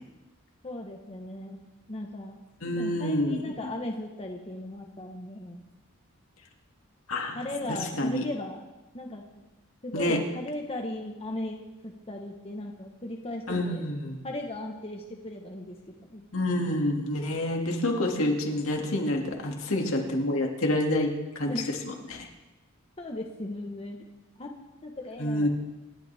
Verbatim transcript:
そうですよね。なんか、うでも最近なんん。か雨降ったりっていうのもあったんで、晴あれあ、確が続けかに。ば、なんか、すごい晴ね。れたり雨降ったりってなんか繰り返しうてて、ん。晴れが安定してくればいいんですけど。うん。ね。で、そうこうしてるうちに夏になると暑すぎちゃってもうやってられない感じですもんね。そうですよね。あったとかいうのはうん。